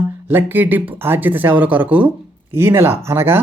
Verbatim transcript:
lucky dip ఆద్యత సేవల కొరకు ఈ నెల అనగా